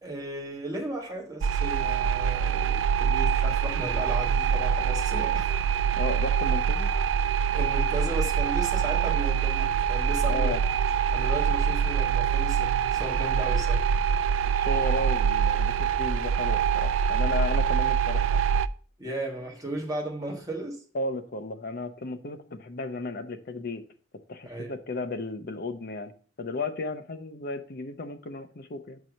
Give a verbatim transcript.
آه، اللي هي بقى الحاجات الأساسية، كمية خف، رحنا القلعة دي طبعا حاجة أساسية. اه، رحت المنتزه. المنتزه بس كان لسه ساعتها بيوضبوه، كان لسه عاملين. اه، أنا دلوقتي بشوف لما خلص الصور جامدة أوي الصراحة. هو اه الفكرة دي حلوة الصراحة، يعني أنا أنا كمان نفسي أروحها يا ما محتوش بعد ما خلص. خالص والله. أنا في المنتزه كنت بحبها زمان قبل التجديد، كنت أي. حسيتك كده بال... بالقدم يعني، فدلوقتي يعني حاسس زي الجديدة ممكن نروح نشوف يعني.